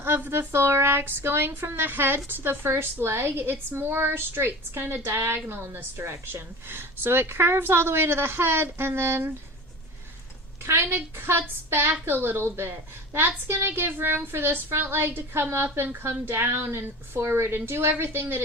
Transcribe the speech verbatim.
of the thorax, going from the head to the first leg, it's more straight. It's kind of diagonal in this direction. So it curves all the way to the head and then kind of cuts back a little bit. That's going to give room for this front leg to come up and come down and forward and do everything that